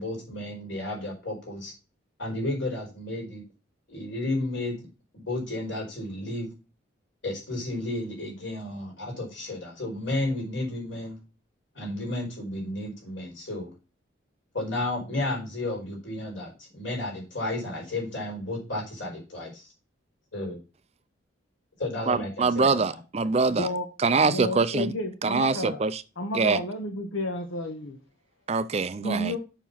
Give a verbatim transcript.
both men, they have their purpose. And the way God has made it, He didn't make both gender to live exclusively again uh, out of each other. So men will need women, and women too will need men. So for now, me, I'm still of the opinion that men are the prize, and at the same time, both parties are the prize. So, so that's my, all I can my say. brother, my brother. Well, can I ask you a question? Again, can I ask you a question? Yeah. Let me quickly answer you. Okay, go so ahead. You,